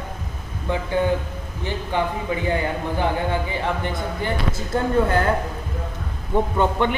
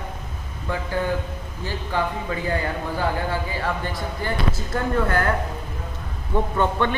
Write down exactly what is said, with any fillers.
But ये काफ़ी बढ़िया है यार, मज़ा आ गया खा के। आप देख सकते हैं चिकन जो है वो प्रॉपरली